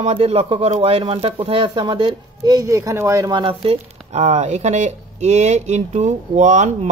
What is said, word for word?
আমাদের লক্ষ্য করো y এর মানটা কোথায় আছে আমাদের এই যে এখানে y এর মান আছে এখানে a ইনটু ওয়ান